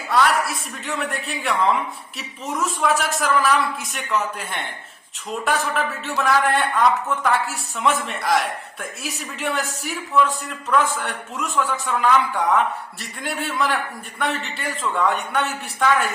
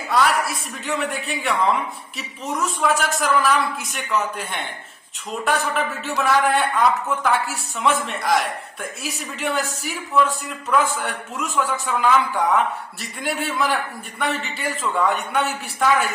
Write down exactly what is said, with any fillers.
आज इस वीडियो में देखेंगे हम कि पुरुषवाचक सर्वनाम किसे कहते हैं। छोटा छोटा वीडियो बना रहे हैं आपको ताकि समझ में आए। तो इस वीडियो में सिर्फ और सिर्फ पुरुषवाचक सर्वनाम का जितने भी माने जितना भी डिटेल्स होगा, जितना भी विस्तार है